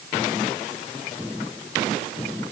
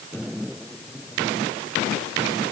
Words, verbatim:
(no speech)